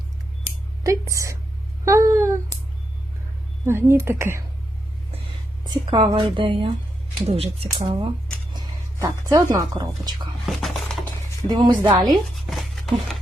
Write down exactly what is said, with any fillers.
Тиць. А, магнітики. Цікава ідея. Дуже цікава. Так, це одна коробочка. Дивимось далі.